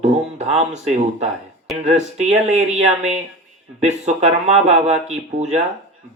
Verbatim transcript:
धूमधाम से होता है। इंडस्ट्रियल एरिया में विश्वकर्मा बाबा की पूजा